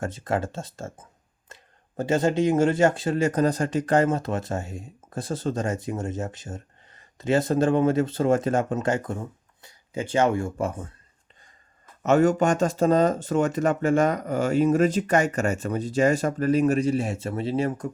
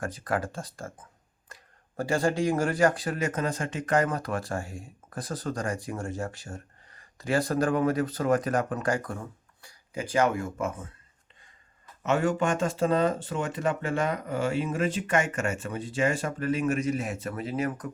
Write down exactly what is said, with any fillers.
प्रकारचे काढत असतात. मग त्यासाठी इंग्रजी अक्षर लेखनासाठी काय महत्त्वाचं आहे, कसं सुधारायचं इंग्रजी अक्षर, तर या संदर्भामध्ये सुरुवातीला आपण काय करू, त्याचे अवयव पाहू. अवयव पाहत असताना सुरुवातीला आपल्याला इंग्रजी काय करायचं, म्हणजे ज्यावेळेस आपल्याला इंग्रजी लिहायचं म्हणजे नेमकं